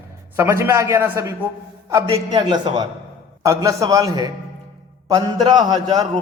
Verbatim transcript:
समझ में आ गया ना सभी को? अब देखते हैं अगला सवाल। अगला सवाल है पंद्रह हजार